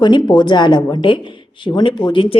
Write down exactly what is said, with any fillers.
కొన్ని పూజాలు అంటే శివుని పూజించే